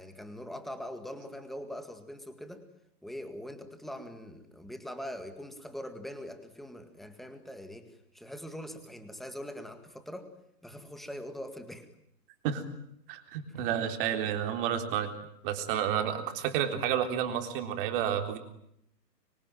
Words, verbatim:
يعني كان النور قطع بقى وضلمه، فاهم، جو بقى سسبنس وكده، وايه، وانت بتطلع من بيطلع بقى يكون مستخبي ورا البيبان ويقتل فيهم، يعني فاهم انت يعني، مش تحسوا شغل سفاحين. بس عايز اقول لك انا قعدت فتره بخاف اخش اي اوضه واقفل الباب. لا مش عارف، انا اول مره اسمع. بس انا انا كنت فاكر الحاجه الوحيده المصري المرعبه بوجي.